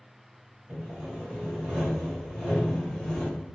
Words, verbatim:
(no speech)